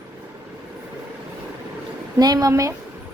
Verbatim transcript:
નહીં મમ્મી.